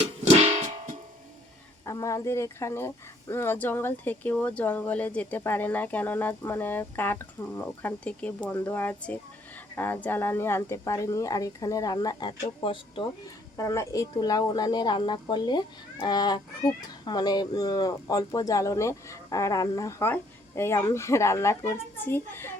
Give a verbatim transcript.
আমাদের এখানে জঙ্গল থেকেও জঙ্গলে যেতে পারে না, কেননা মানে কাঠ ওখান থেকে বন্ধ আছে, জ্বালানি আনতে পারেনি। আর এখানে রান্না এত কষ্ট, কেননা এই তুলা উনানে রান্না করলে খুব মানে অল্প জ্বালনে রান্না হয়। এই আমি রান্না করছি